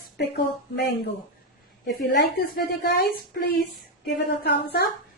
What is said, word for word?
pickled mango. If you like this video guys, please give it a thumbs up